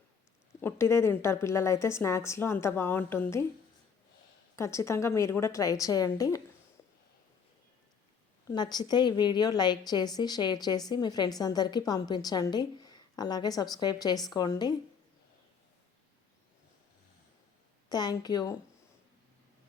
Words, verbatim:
ఉట్టిదే తింటారు పిల్లలు అయితే స్నాక్స్లో, అంత బాగుంటుంది. ఖచ్చితంగా మీరు కూడా ట్రై చేయండి. నచ్చితే ఈ వీడియో లైక్ చేసి షేర్ చేసి మీ ఫ్రెండ్స్ అందరికీ పంపించండి. అలాగే సబ్స్క్రైబ్ చేసుకోండి. Thank you.